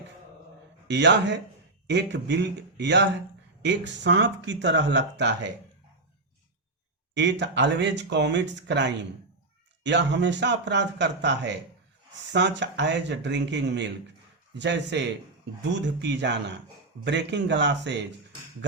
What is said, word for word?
यह एक बिल यह एक सांप की तरह लगता है। इट ऑलवेज कॉमिट्स क्राइम, यह हमेशा अपराध करता है। सच एज ड्रिंकिंग मिल्क, जैसे दूध पी जाना। Breaking glasses,